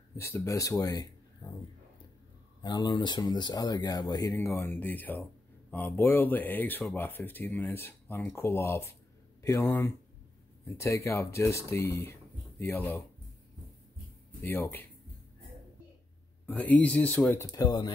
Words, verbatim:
It's the best way. Um, and I learned this from this other guy, but he didn't go into detail. Uh, boil the eggs for about fifteen minutes. Let them cool off. Peel them and take off just the, the yellow, the yolk. The easiest way to peel an egg